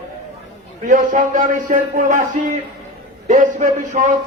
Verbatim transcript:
প্রিয় সংগ্রামী শেরপুরবাসী, দেশব্যাপী সড়ক